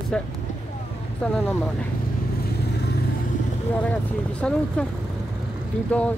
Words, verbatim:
stanno andando male. Io ragazzi vi saluto, vi do